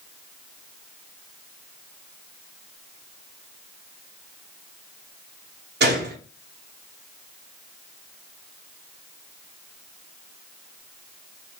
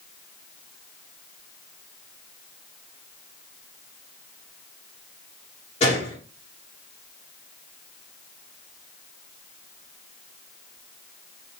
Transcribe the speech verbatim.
(no speech)